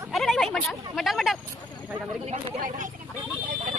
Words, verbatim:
अरे नहीं भाई मत डाल मत डाल मत डाल।